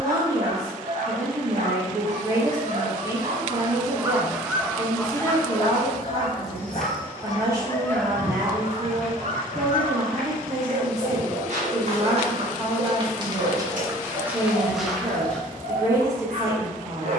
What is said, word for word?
Colombians have been married with greatest mercy and wisdom, and consider the love of confidence, a husband and a married field, rather than a happy place of the city, where you are to be called out from the earth, where you have incurred the greatest excitement.